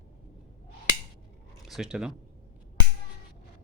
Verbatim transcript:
সুইচটা দাও।